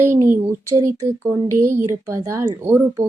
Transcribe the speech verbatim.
நீ உச்சரித்துக் கொண்டே இருப்பதால் ஒரு